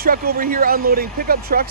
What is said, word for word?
Truck over here unloading pickup trucks.